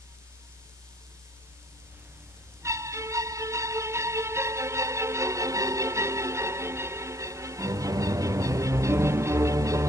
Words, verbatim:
(no speech)